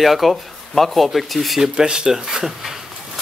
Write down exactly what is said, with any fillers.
Jakob, Makroobjektiv hier, beste.